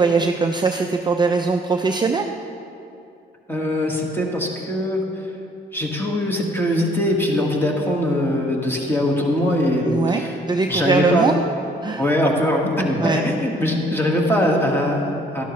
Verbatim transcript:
Voyager comme ça, c'était pour des raisons professionnelles? Euh, c'était parce que j'ai toujours eu cette curiosité et puis l'envie d'apprendre, heu, de ce qu'il y a autour de moi et Ouais, de découvrir j'arrivais le monde? pas ouais, un peu, un peu, Ouais. mais j j'arrivais pas à à